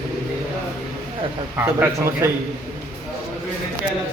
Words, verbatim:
समस्या